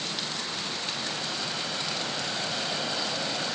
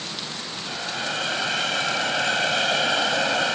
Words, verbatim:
(no speech)